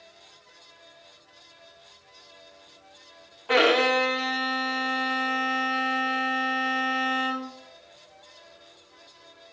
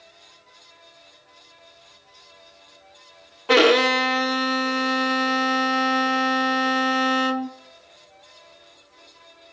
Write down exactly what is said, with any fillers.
(no speech)